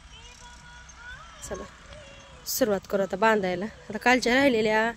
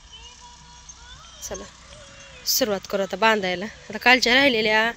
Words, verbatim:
चला सुरुवात करू आता बांधायला. आता कालच्या राहिलेल्या